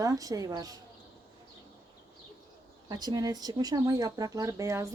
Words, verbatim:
Şey var. Açımenes çıkmış ama yaprakları beyaz.